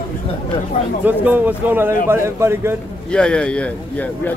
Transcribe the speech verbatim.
So what's going, what's going on? Everybody, everybody good? Yeah, yeah, yeah, yeah. We